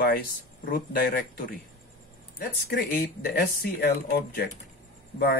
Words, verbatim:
Spice root directory. Let's create the S C L object by